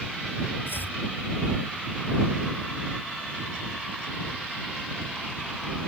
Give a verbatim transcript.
(no speech)